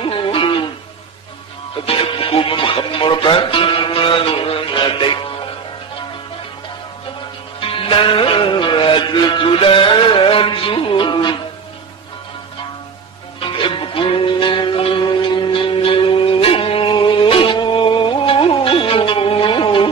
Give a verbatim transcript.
بحبكم مخمرة عليك لا زلت لا نزول بحبكم